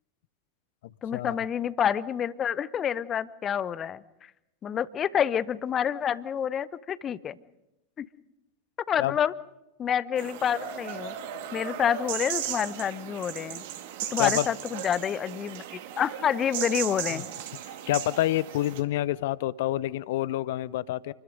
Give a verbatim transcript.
तो मैं अच्छा। समझ ही नहीं पा रही कि मेरे साथ मेरे साथ क्या हो रहा है। मतलब ये सही है, फिर तुम्हारे साथ भी हो रहे हैं तो फिर ठीक है। क्या? मतलब मैं अकेली पागल नहीं हूँ। मेरे साथ हो रहे हैं तो तुम्हारे साथ भी हो रहे हैं, तो क्या तुम्हारे साथ तो पता। कुछ ज्यादा ही अजीब गरीब अजीब गरीब हो रहे हैं। क्या पता ये पूरी दुनिया के साथ होता हो, लेकिन और लोग हमें बताते हैं।